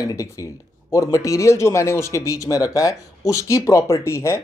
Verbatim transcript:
magnetic field, और material जो मैंने उसके बीच में रखा है उसकी प्रॉपर्टी है